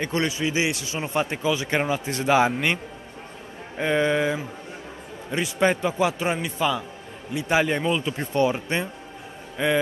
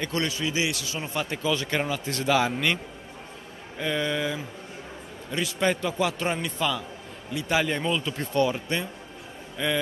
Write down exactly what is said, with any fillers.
e con le sue idee si sono fatte cose che erano attese da anni. Eh, rispetto a quattro anni fa l'Italia è molto più forte. Eh,